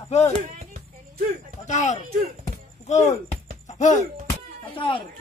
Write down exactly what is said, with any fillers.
Sabar. Pacar. Pukul. Sabar. Pacar.